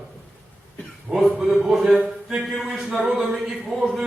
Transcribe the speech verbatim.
Господи Боже, Ти керуєш народами і кожною